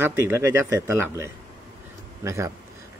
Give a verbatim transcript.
พลาสติกแล้วก็ยัดใส่ตลับเลยนะครับ